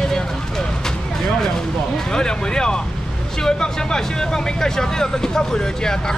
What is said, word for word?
你要凉有无？你要凉袂了啊！小尾放香板，小尾放免介绍，你就等于透过落去啊，打